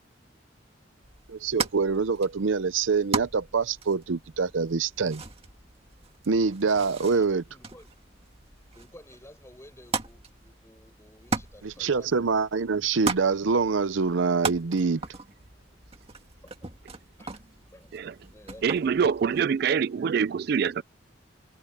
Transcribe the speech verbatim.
Sio kweli, unaweza ukatumia leseni hata passport ukitaka this time. Ni da wewe tu. Ulikuwa ni lazima uende uishi taarifa. Nishasema haina shida as long as una I D tu. Yaani unajua unajua Mikaeli ngoja yuko serious.